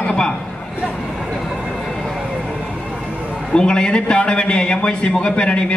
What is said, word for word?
உங்களை எதிர்த்து ஆட வேண்டிய எம்ஒய்சி முகப்பேரணி